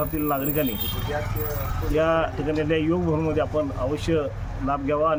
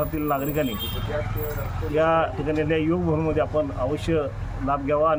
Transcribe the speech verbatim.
नागरिकांनी या ठिकाणी युवक भवनमध्ये आपण अवश्य लाभ घ्यावा।